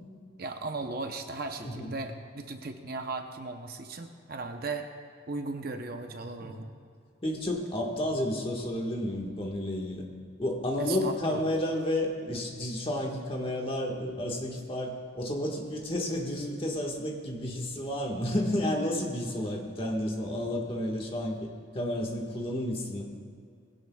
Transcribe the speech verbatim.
Ya Anadolu işte her şekilde bütün tekniğe hakim olması için herhalde uygun görüyor hocalar onu. Peki çok aptalca bir soru sorabilir miyim bu konuyla ilgili? Bu analog Estağfurullah. kamera ve işte şu anki kameralar arasındaki fark otomatik vites ve düz vites arasındaki gibi bir hissi var mı? Yani nasıl bir his olarak değerlendirirsin o analog kamerayla şu anki kamera arasındaki kullanım hissini?